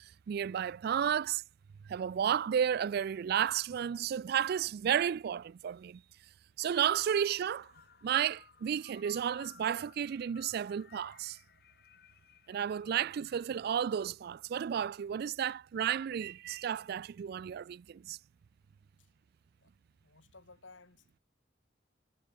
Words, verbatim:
Nearby parks, have a walk there, a very relaxed one. So that is very important for me. So, long story short, my weekend is always bifurcated into several parts, and I would like to fulfill all those parts. What about you? What is that primary stuff that you do on your weekends? Most of the times